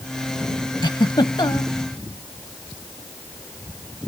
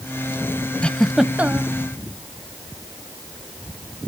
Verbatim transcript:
(no speech)